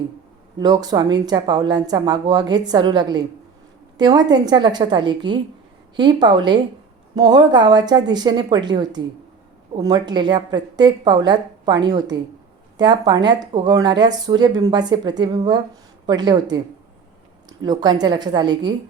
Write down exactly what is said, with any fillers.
लोक स्वामींच्या पावलांचा मागोवा घेत चालू लागले. तेव्हा त्यांच्या लक्षात आले की ही पावले मोहोळ गावाच्या दिशेने पडली होती. उमटलेल्या प्रत्येक पावलात पाणी होते. त्या पाण्यात उगवणाऱ्या सूर्यबिंबाचे प्रतिबिंब पडले होते. लोकांच्या लक्षात आले की